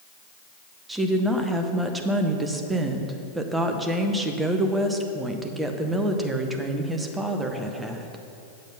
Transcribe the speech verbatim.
She did not have much money to spend, but thought James should go to West Point to get the military training his father had had.